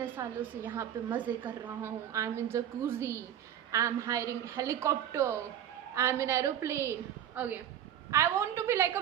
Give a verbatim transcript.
सालों से यहाँ पे मज़े कर रहा हूँ. I am in jacuzzi, I am hiring helicopter, I am in aeroplane. Okay, I want to be like